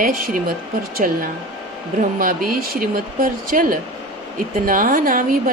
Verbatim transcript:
है श्रीमत पर चलना। ब्रह्मा भी श्रीमत पर चल, इतना नाम ही